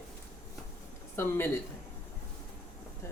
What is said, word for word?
सम्मिलित है।